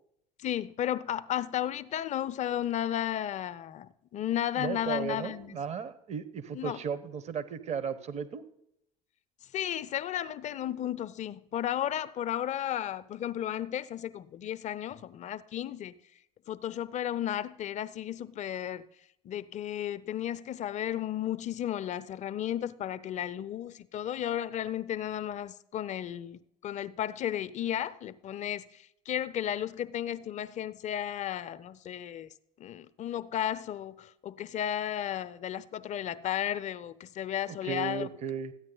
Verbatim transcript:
Sí, pero a- hasta ahorita no he usado nada, nada, No, nada, todavía nada no. de eso. Nada. ¿Y, y No. Photoshop no será que quedará obsoleto? Sí, seguramente en un punto sí. Por ahora, por ahora, por ejemplo, antes, hace como diez años o más, quince, Photoshop era un arte, era así súper de que tenías que saber muchísimo las herramientas para que la luz y todo, y ahora realmente nada más con el, con el parche de I A le pones, quiero que la luz que tenga esta imagen sea, no sé, es- mm, un ocaso, o que sea de las cuatro de la tarde, o que se vea Ok, soleado. ok.